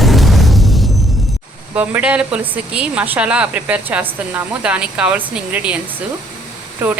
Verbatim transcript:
బొమ్మిడాయల పులుసుకి masala prepare చేస్తున్నాము. దానికి కావాల్సిన ఇంగ్రీడియంట్స్ టూ